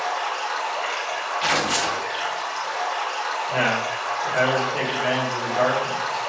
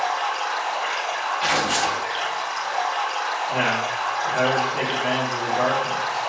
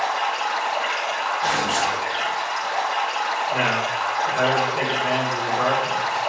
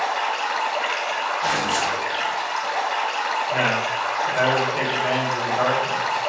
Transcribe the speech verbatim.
Yeah, if I were to take advantage of the darkness.